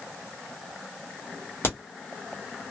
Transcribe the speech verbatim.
(no speech)